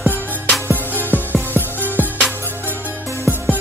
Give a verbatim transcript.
(no speech)